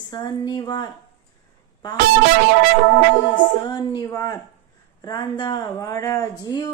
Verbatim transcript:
शनिवार, पाहुणे शनिवार, रांधा वाड़ा जीव